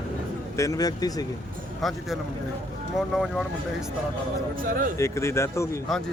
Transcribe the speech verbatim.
ਤਿੰਨ ਵਿਅਕਤੀ ਸੀਗੇ? ਹਾਂਜੀ ਤਿੰਨ ਮੁੰਡੇ, ਨੌਜਵਾਨ ਮੁੰਡੇ ਸੀ, ਸਤਾਰਾਂ ਅਠਾਰਾਂ ਸਾਲ। ਇੱਕ ਦੀ ਡੈਥ ਹੋ ਗਈ? ਹਾਂਜੀ